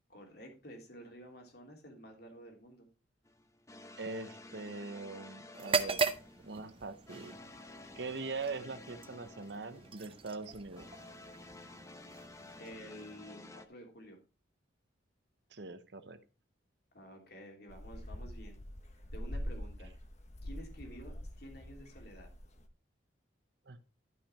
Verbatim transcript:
Correcto, es el río Amazonas el más largo del mundo. Este, a ver, una fácil. ¿Qué día es la fiesta nacional de Estados Unidos? El cuatro de julio. Sí, es correcto. Ah, ok, ok, vamos, vamos bien. Segunda pregunta. ¿Quién escribió Cien años de soledad?